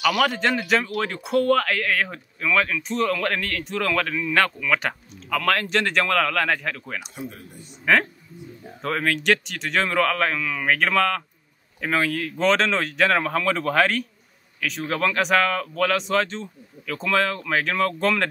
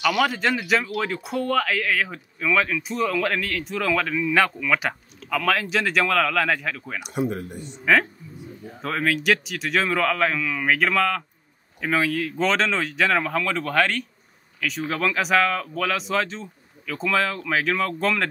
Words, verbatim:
amma ta janna jam'i wadi kowa ayi ayi in wa in tura in wadani in tura in wadani na ku wata amma in janna jan wala wallahi na ji hadi ko ina alhamdulillah eh to min jetti to jomiro Allah in mai girma min godano janar Muhammadu Buhari e shugaban kasa Bola Suwaju e kuma mai girma gwamnati